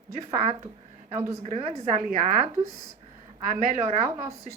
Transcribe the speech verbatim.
de fato, é um dos grandes aliados a melhorar o nosso